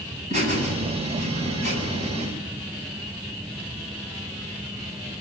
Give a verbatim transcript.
(no speech)